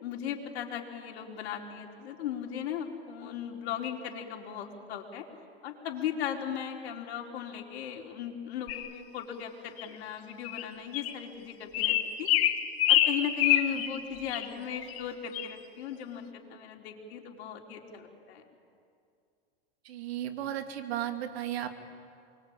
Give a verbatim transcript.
मुझे पता था कि ये लोग बनाती हैं चीज़ें, तो मुझे ना फ़ोन ब्लॉगिंग करने का बहुत शौक है और तब भी था तो मैं कैमरा फ़ोन लेके उन उन लोगों की फ़ोटो कैप्चर करना, वीडियो बनाना, ये सारी चीज़ें करती रहती थी। और कहीं न कहीं वो चीज़ें आज भी मैं स्टोर करके रखती हूँ, जब मन करता है मेरा देखती हूँ तो बहुत ही अच्छा लगता है। जी, बहुत अच्छी बात बताई आप